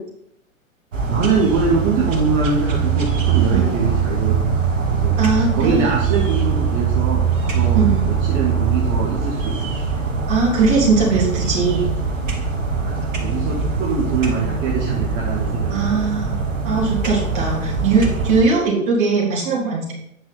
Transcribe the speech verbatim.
나는 이번에는 홍대 박물관을 듣고 여행 계획이 잘 되어 아, 거기 네. 아시는 분들도 비해서 더 음. 며칠은 거기서 있을 수 있어요. 아, 그게 진짜 베스트지. 맞아. 거기서 조금 돈을 많이 아껴야 되지 않을까라는 생각이. 아, 아 좋다 좋다. 뉴, 뉴욕 이쪽에 맛있는 거 많지?